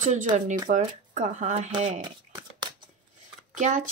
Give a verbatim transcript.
journey पर कहाँ है, क्या